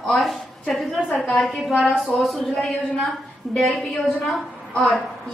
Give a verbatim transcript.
और छत्तीसगढ़ सरकार के द्वारा सौर सुजला योजना, डेल्प योजना और